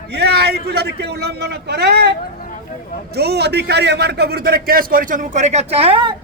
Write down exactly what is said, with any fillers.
ये आईन को जदि के उल्लंघन करे जो अधिकारी एमान के विरुद्ध केस करिसन करे का चाहे